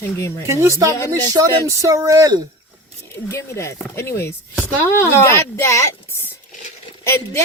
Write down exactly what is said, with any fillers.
game right Can now. you stop? You Let me show them Sorrel. Give me that. Anyways. Stop. We got that. And then